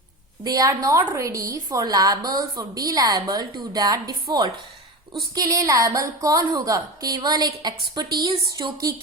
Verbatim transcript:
They are not ready for liable for be liable to that default. उसके लिए liable कौन होगा? केवल एक expertise जो कि